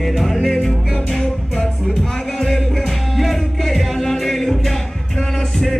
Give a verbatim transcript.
Alléluia, mon Père, Alléluia, Alléluia, Alléluia, dans la chair.